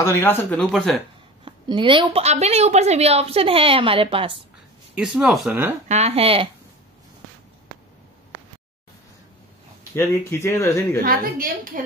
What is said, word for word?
तो निकाल सकते हैं ऊपर से? नहीं, ऊपर अभी नहीं, ऊपर से भी ऑप्शन है हमारे पास। इसमें ऑप्शन है? हाँ है यार, ये खींचेंगे तो ऐसे निकल जाएगा। हाँ तो गेम खेल